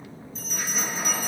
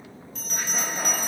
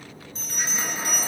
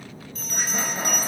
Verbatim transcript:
(no speech)